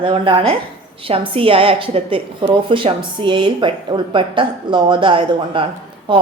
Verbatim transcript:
അതുകൊണ്ടാണ് ഷംസിയായ അക്ഷരത്തിൽ ഹുറൂഫ് ഷംസിയയിൽ ഉൾപ്പെട്ട ലോദ് ആയതുകൊണ്ടാണ്.